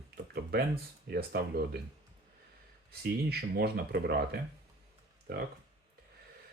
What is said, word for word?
Тобто Benz я ставлю один. Всі інші можна прибрати. Так.